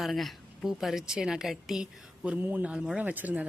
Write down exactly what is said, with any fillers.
பாருங்க பூ பறிச்சு நான் கட்டி ஒரு மூணு நாலு முழம் வச்சிருந்தேன்.